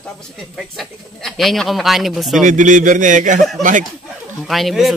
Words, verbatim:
Tapos may bike sa likod niya. Yan yung kamukha ni Busog. Dinideliver niya, Eka. Bike. Mukha ni Busog.